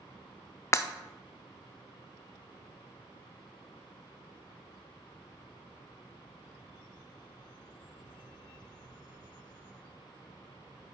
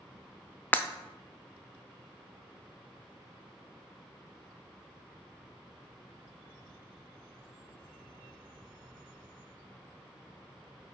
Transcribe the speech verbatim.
(no speech)